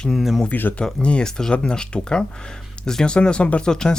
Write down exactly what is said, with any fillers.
inny mówi, że to nie jest żadna sztuka, związane są bardzo często